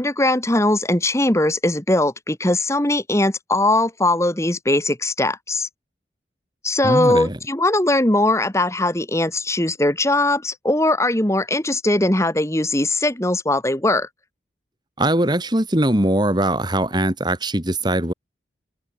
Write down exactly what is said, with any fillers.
underground tunnels and chambers is built because so many ants all follow these basic steps. Got So, do it. you want to learn more about how the ants choose their jobs, or are you more interested in how they use these signals while they work? I would actually like to know more about how ants actually decide what.